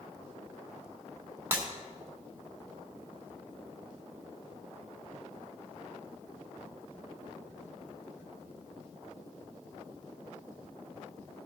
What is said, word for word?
(no speech)